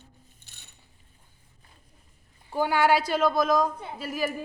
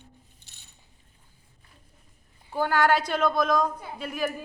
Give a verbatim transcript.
कौन आ रहा है? चलो बोलो जल्दी जल्दी।